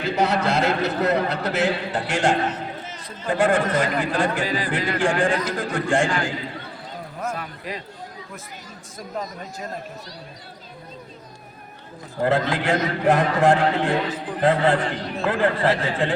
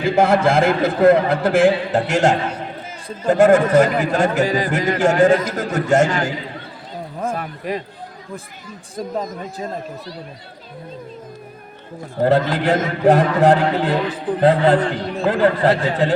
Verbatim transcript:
पहा जा रहे थे उसको अंत में धकेला कबर पॉइंट की तरफ कहते फील्ड की अगर की तो कुछ जायज नहीं शाम के उस सब बात है छे ना कैसे बोले और अगली गेंद ग्राहक सवारी के लिए फॉरवर्ड की कोई ऑफसाइड है चले